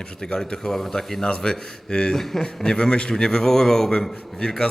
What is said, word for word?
Przy tej gali to chyba bym takiej nazwy yy, nie wymyślił, nie wywoływałbym wilka